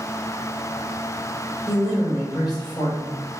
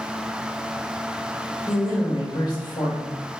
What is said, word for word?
He literally burst forth